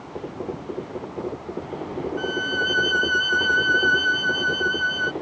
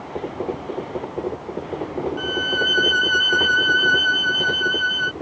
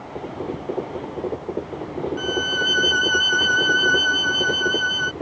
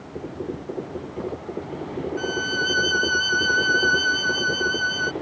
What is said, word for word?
(no speech)